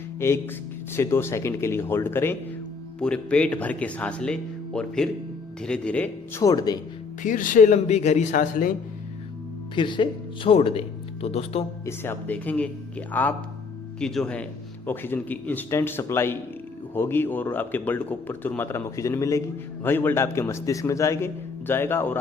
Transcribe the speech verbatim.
एक से दो सेकंड के लिए होल्ड करें, पूरे पेट भर के सांस लें और फिर धीरे धीरे छोड़ दें। फिर से लंबी गहरी सांस लें, फिर से छोड़ दें। तो दोस्तों इससे आप देखेंगे कि आपकी जो है ऑक्सीजन की इंस्टेंट सप्लाई होगी और आपके ब्लड को प्रचुर मात्रा में ऑक्सीजन मिलेगी। वही ब्लड आपके मस्तिष्क में जाएगी जाएगा और